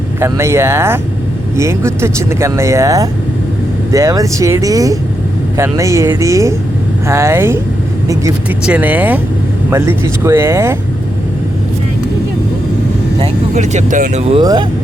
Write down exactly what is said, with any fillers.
కన్నయ్య ఏం గుర్తొచ్చింది కన్నయ్య? దేవర్షి ఏడి? కన్నయ్య ఏడి? హాయ్, నీ గిఫ్ట్ ఇచ్చానే, మళ్ళీ తీసుకోయే. థ్యాంక్ యూ కూడా చెప్తావు నువ్వు.